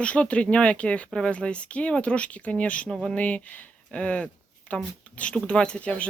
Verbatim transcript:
Пройшло три дні, як я їх привезла із Києва. Трошки, звісно, вони, е, там штук двадцять я вже